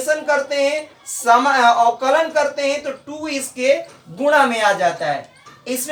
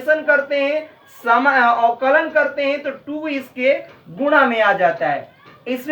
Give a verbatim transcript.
करते हैं सम अवकलन करते हैं तो टू इसके गुणा में आ जाता है। इसमें